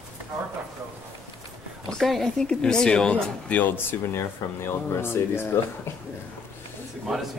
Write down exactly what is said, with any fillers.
Okay, I think it's the old, yeah. the old souvenir from the old oh, Mercedes yeah. building. Yeah.